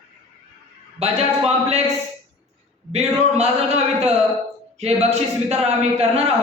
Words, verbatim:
Bajaj complex Beed road Majalgaon इथं हे बक्षीस वितरण आम्ही करणार आहोत.